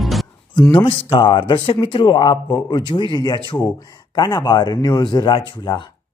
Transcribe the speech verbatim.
નમસ્કાર દર્શક મિત્રો, આપ જોઈ રહ્યા છો કાનાબાર ન્યૂઝ રાજુલા।